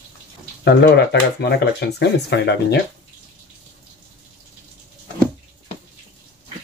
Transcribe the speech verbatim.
நல்ல ஒரு அட்டகாசமான கலெக்ஷன்ஸ்ங்க, மிஸ் பண்ணிடாதீங்க.